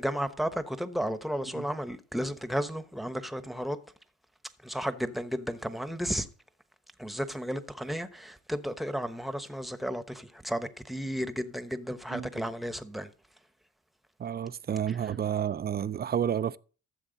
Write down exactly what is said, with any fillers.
الجامعة بتاعتك وتبدأ على طول على سوق العمل لازم تجهز له، يبقى عندك شوية مهارات. انصحك جدا جدا كمهندس وبالذات في مجال التقنية تبدأ تقرأ عن مهارة اسمها الذكاء العاطفي، هتساعدك كتير جدا جدا في حياتك العملية صدقني. خلاص تمام، هبقى احاول اقرا